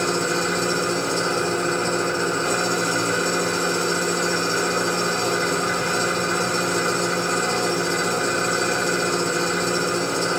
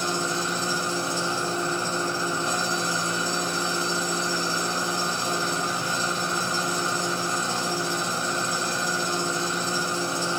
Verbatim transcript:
(no speech)